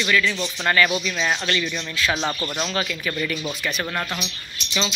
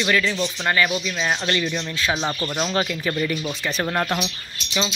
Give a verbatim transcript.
breeding box बनाना है वो भी मैं अगली वीडियो में इंशाल्लाह आपको बताऊंगा कि इनके ब्रीडिंग बॉक्स कैसे बनाता हूँ, क्योंकि